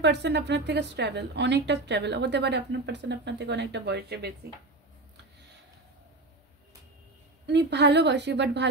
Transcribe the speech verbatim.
Person আপনার থেকে struggle, অনেকটা স্ট্রাগল হতে পারে, আপনার পার্সন আপনার থেকে অনেকটা বয়সে বেশি। উনি ভালোবাসি বাট